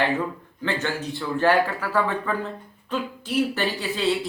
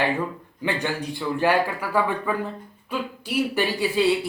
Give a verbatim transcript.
Childhood मैं जल्दी से उठ जाया करता था बचपन में। तो तीन तरीके से एक